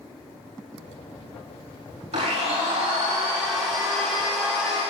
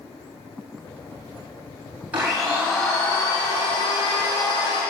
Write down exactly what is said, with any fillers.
(no speech)